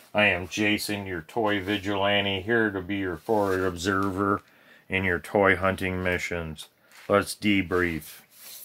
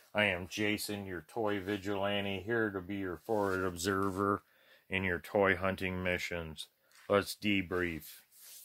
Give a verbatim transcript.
I am Jason, your toy vigilante, here to be your forward observer in your toy hunting missions. Let's debrief.